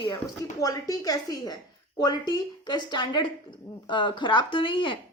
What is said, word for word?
है, उसकी क्वालिटी कैसी है, क्वालिटी का स्टैंडर्ड खराब तो नहीं है,